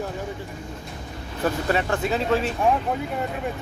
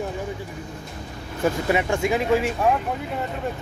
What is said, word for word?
Sir connector ਸੀਗਾ ਨਹੀਂ ਕੋਈ ਵੀ? ਹਾਂ ਕੋਈ ਵੀ ਕਨੈਕਟਰ ਵਿੱਚ